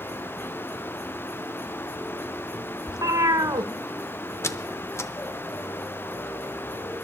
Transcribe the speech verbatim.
Wow.